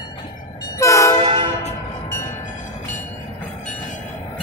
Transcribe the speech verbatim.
(no speech)